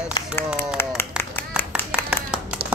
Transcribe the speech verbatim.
Eso.